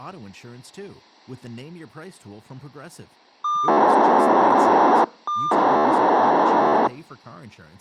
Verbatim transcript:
auto insurance too, with the Name Your Price tool from Progressive. It works just the way it sounds. You tell Progressive how much you want to pay for car insurance,